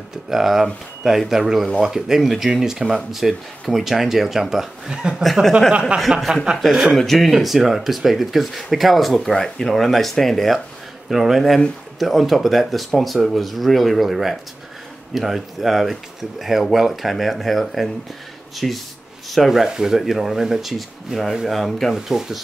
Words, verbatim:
Um, they they really like it. Even the juniors come up and said, "Can we change our jumper?" That's from the juniors, you know, perspective, because the colours look great, you know, and they stand out, you know what I mean. And the, on top of that, the sponsor was really really rapt, you know, uh, how well it came out and how and she's so rapt with it, you know what I mean, that she's you know um, going to talk to